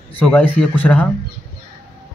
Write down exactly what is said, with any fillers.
So guys ये कुछ रहा।